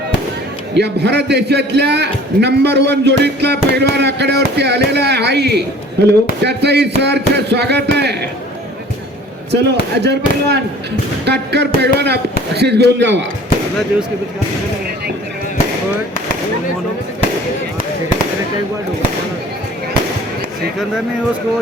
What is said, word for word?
या भारत देशातल्या number one जोडीतला पैलवान आकड्यावरती आलेला आई हॅलो त्याचंही सहर्ष स्वागत आहे. चलो अजर पैलवान काटकर पैलवान बक्षीस घेऊन जावा. सिकंदर ने उसको